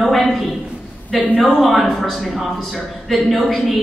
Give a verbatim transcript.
no M P, that no law enforcement officer, that no Canadian